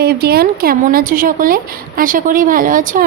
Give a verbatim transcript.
Everyone, কেমন আছো সকলে? আশা করি ভালো আছো।